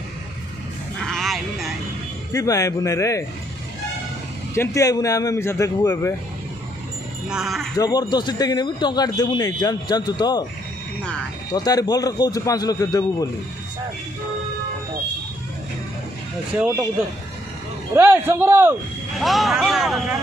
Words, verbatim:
कि पाए बुने रे केमती आई बुने आमे मिसा देखबू एबे ना जबरदस्ती टेक नेबी टंका देबू नै जान जानछु तो ना तो तारी भल रे कहू पाँच लाख देबू बोली से ऑटो को रे शंकर